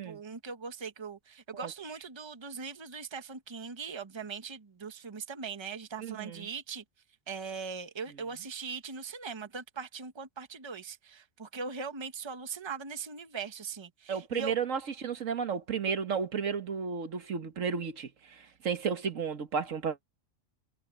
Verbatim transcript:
Um que eu gostei, que eu, eu Qual? gosto muito do- dos livros do Stephen King, obviamente dos filmes também, né? A gente tava falando de Uhum. It, é, eu, eu Sim. assisti It no cinema, tanto parte um quanto parte dois, porque eu realmente sou alucinada nesse universo, assim. É, o E eu, primeiro eu não assisti no cinema, não. O primeiro, não, o primeiro do, do filme, o primeiro It. Sem ser o segundo, parte um.